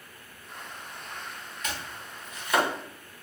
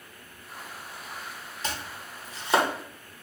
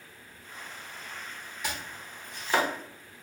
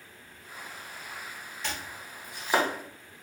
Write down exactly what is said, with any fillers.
(no speech)